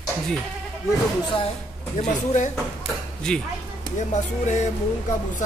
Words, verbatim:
जी। ये जो भूसा है ये मसूर है जी, ये मसूर है, मूंग का भूसा